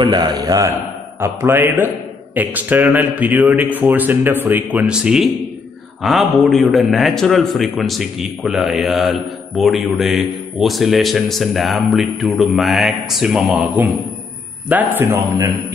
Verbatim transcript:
ആയാൽ applied external periodic ഫോഴ്സിന്റെ frequency ആ ബോഡിയുടെ നാച്ചുറൽ ഫ്രീക്വൻസിക്ക് ഈക്വൽ ആയാൽ ബോഡിയുടെ ഓസിലേഷൻസിന്റെ ആംപ്ലിറ്റ്യൂഡ് മാക്സിമം ആകും. That phenomenon